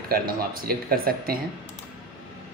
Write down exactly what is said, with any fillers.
करना हो आप सिलेक्ट कर सकते हैं।